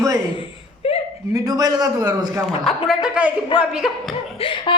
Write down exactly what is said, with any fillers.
मी दुबईला जातो का रोज कामाला? आपण काय ती बुवा बी का